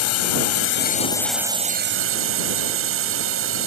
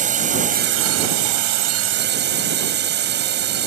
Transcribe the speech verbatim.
(no speech)